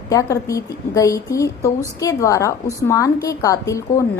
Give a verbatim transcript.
हत्या करती गई थी तो उसके द्वारा उस्मान के कातिल को